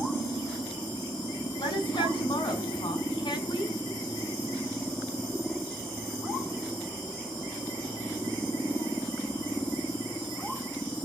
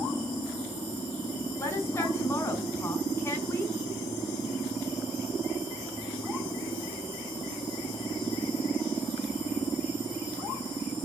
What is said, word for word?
Let us start tomorrow to talk, can't we?